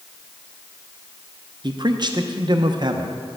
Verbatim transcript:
He preached the kingdom of heaven